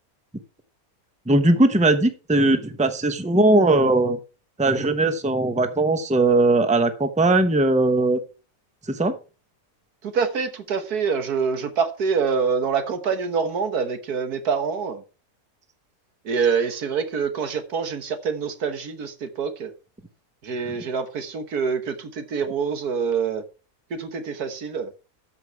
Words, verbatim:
Donc du coup, tu m'as dit que tu tu passais souvent euh, ta jeunesse en vacances euh, à la campagne, euh, c'est ça? Tout à fait, tout à fait. Je, je partais euh, dans la campagne normande avec euh, mes parents. Et, euh, et c'est vrai que quand j'y repense, j'ai une certaine nostalgie de cette époque. J'ai, j'ai l'impression que, que tout était rose, euh, que tout était facile.